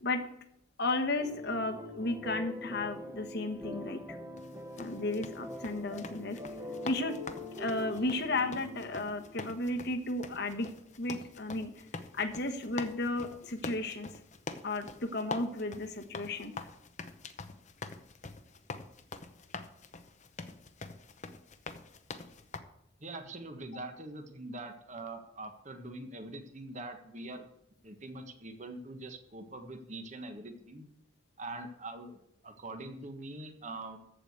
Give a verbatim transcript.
But always uh, we can't have the same thing, right? Uh, there is ups and downs in life. We should uh, we should have that uh, capability to adequate I mean adjust with the situations, or to come out with the situation. Yeah, absolutely. That is the thing that uh, after doing everything that we are pretty much able to just cope up with each and everything. And uh, according to me, uh,